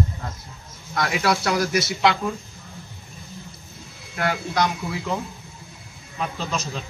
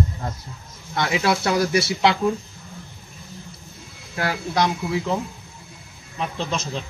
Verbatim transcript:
আচ্ছা, আর এটা হচ্ছে আমাদের দেশি পাকুড়, এটার দাম খুবই কম, মাত্র দশ হাজার।